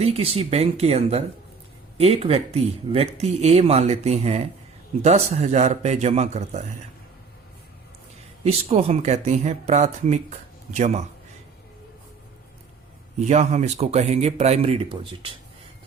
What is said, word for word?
यदि किसी बैंक के अंदर एक व्यक्ति व्यक्ति ए मान लेते हैं दस हजार रुपये जमा करता है, इसको हम कहते हैं प्राथमिक जमा, या हम इसको कहेंगे प्राइमरी डिपॉजिट।